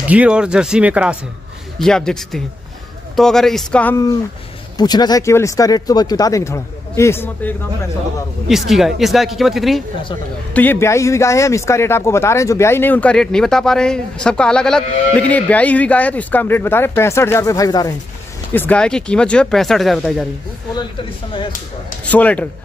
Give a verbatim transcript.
गिर और जर्सी में क्रॉस है, ये आप देख सकते हैं। तो अगर इसका हम पूछना चाहे केवल इसका रेट तो बता देंगे थोड़ा। इस इसकी गाय, इस गाय की कीमत कितनी? तो ये ब्याई हुई गाय है, हम इसका रेट आपको बता रहे हैं। जो ब्याई नहीं उनका रेट नहीं बता पा रहे हैं, सबका अलग अलग, लेकिन ये ब्याई हुई गाय है तो इसका हम रेट बता रहे हैं पैंसठ हजार रुपये भाई बता रहे हैं। इस गाय की कीमत जो है पैंसठ हजार बताई जा रही है। सोलह लीटर